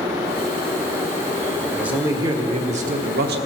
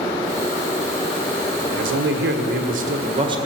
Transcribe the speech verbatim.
There's only here that we understood the Russian.